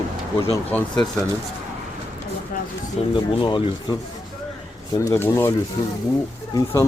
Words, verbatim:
Kocan kanser senin. Allah razı olsun. Sen de bunu alıyorsun. Sen de bunu alıyorsun. Bu insan